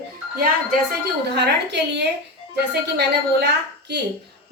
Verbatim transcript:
या जैसे कि उदाहरण के लिए, जैसे कि मैंने बोला कि